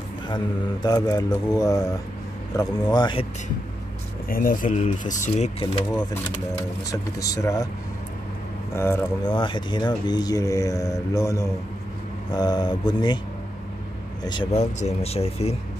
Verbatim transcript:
هنتابع اللي هو رقم واحد هنا في في السويك اللي هو في مثبت السرعة. رقم واحد هنا بيجي لونه بني يا شباب زي ما شايفين.